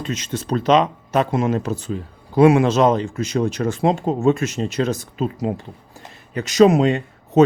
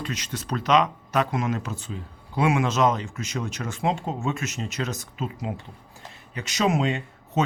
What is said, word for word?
Включити з пульта, так воно не працює. Коли ми нажали і включили через кнопку, виключення через тут кнопку. Якщо ми